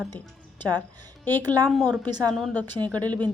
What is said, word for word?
चार. एक लांब मोरपीस आणून दक्षिणेकडील भिंती